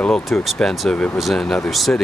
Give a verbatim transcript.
A little too expensive. It was in another city.